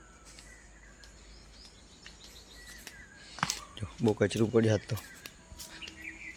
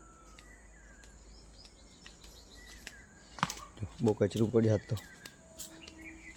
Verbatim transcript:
જો બહુ કચરું પડ્યું હતું તો